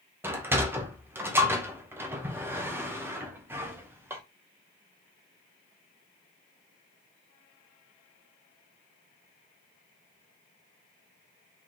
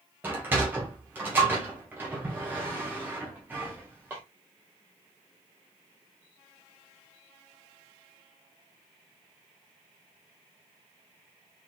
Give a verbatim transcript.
(no speech)